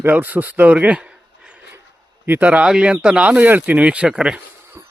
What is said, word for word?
ಬೆವರು ಸುಸ್ತವ್ರಿಗೆ ಈ ಥರ ಆಗಲಿ ಅಂತ ನಾನು ಹೇಳ್ತೀನಿ ವೀಕ್ಷಕರೇ.